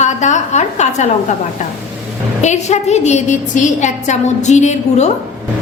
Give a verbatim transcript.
আদা আর কাঁচা লঙ্কা বাটা। এর সাথে দিয়ে দিচ্ছি এক চামচ জিরের গুঁড়ো,